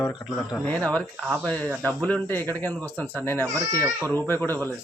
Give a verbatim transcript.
నేను ఎవరికి డబ్బులు ఉంటే ఎక్కడికి ఎందుకు వస్తాను సార్? నేను ఎవరికి ఒక్క రూపాయి కూడా ఇవ్వలేదు.